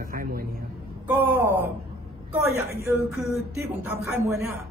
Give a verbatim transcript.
ค่ายมวยนี้ครับก็ก็อย่างเออคือที่ผมทำค่ายมวยเนี่ย